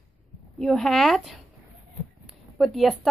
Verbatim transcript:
You had put your